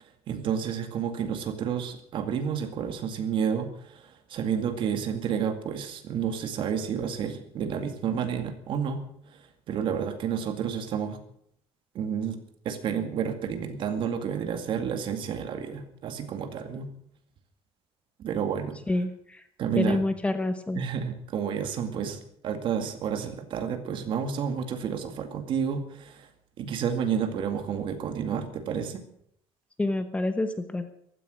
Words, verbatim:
Entonces es como que nosotros abrimos el corazón sin miedo, sabiendo que esa entrega pues no se sabe si va a ser de la misma manera o no, pero la verdad que nosotros estamos mm, exper- bueno, experimentando lo que vendría a ser la esencia de la vida, así como tal, ¿no? Pero bueno, Sí, tienes Camila, mucha razón. como ya son pues altas horas de la tarde, pues me ha gustado mucho filosofar contigo y quizás mañana podremos como que continuar, ¿te parece? Sí, me parece súper.